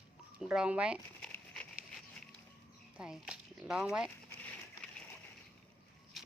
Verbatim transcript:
รองไว้ใส่รองไว้